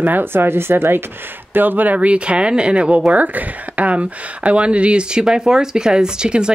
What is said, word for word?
them out. So I just said, like, build whatever you can and it will work. Um, I wanted to use two by fours because chickens like